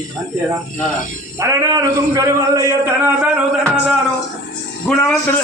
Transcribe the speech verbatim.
అంతేనా? తననాలు తుంకరి మల్లయ్య తనాదాను తనాదాను గుణవంతుడు